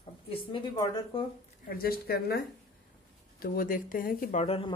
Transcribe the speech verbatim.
अब इसमें भी बॉर्डर को एडजस्ट करना है, तो वो देखते हैं कि बॉर्डर हमारा